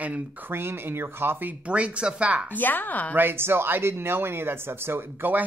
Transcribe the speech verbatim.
and cream in your coffee breaks a fast. Yeah. Right? So I didn't know any of that stuff. So go ahead.